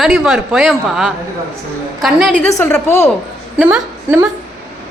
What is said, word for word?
கண்ணாடி பாரு போயம்பா கண்ணாடி தான் சொல்கிறப்போ என்னம்மா என்னம்மா